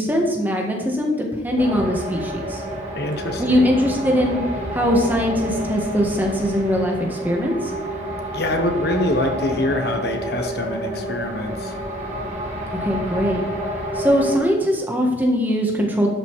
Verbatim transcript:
sense magnetism depending on the species. Interesting. Are you interested in how scientists test those senses in real life experiments? Yeah, I would really like to hear how they test them in experiments. Okay, great. So scientists often use controlled